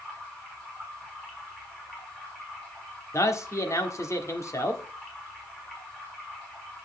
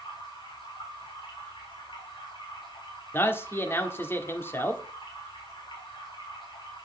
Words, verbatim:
Thus he announces it himself.